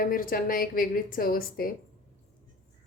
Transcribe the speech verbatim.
मिरच्यांना एक वेगळीच चव असते.